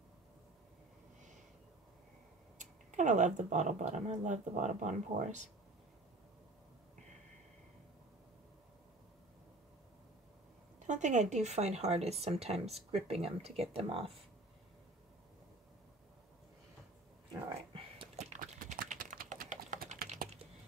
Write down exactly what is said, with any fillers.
I kind of love the bottle bottom. I love the bottle bottom pores. One thing I do find hard is sometimes gripping them to get them off. All right.